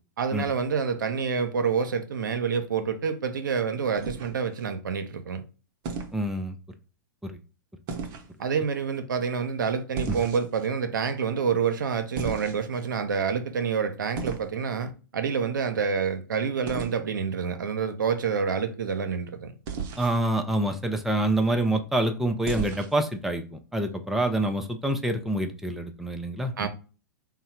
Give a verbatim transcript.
அதனால ம். வந்து அந்த தண்ணீய போற ஓச எடுத்து மேல் வழியா போட்டுட்டு, இப்போதைக்கு வந்து ஒரு அட்ஜஸ்ட்மென்ட்டா வச்சு நாங்க பண்ணிட்டு இருக்கிறோம். ம். புரியுது, புரியுது, புரியுது, அதே புரியுது. மாரி வந்து பார்த்தீங்கன்னா வந்து, இந்த அழுக்கு தண்ணீ போம்போது பார்த்தீங்கன்னா, இந்த டேங்க்ல வந்து ஒரு வருஷம் ஆச்சு, இல்ல ஒரு ரெண்டு வருஷம் ஆச்சுன்னா, அந்த அழுக்கு தண்ணீயோட டேங்க்ல பார்த்தீங்கன்னா, அடியில வந்து அந்த கழிவெல்லாம் வந்து அப்படியே நின்றுதுங்க. அது வந்து துவைச்சதோட அழுக்கு இதெல்லாம் நின்றுதுங்க. ஆ, ஆமா. சரி ச அந்த மாரி மொத்த அழுக்கும் போய் அங்க டெபாசிட் ஆயிக்கும். அதுக்கப்புறம் அத நம்ம சுத்தம் செய்யறக்கு முயற்சிகள் எடுக்கணும் இல்லைங்களா? ம். ஆ.